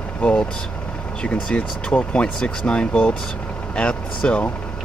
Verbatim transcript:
volts. As you can see, it's twelve point six nine volts at the cell.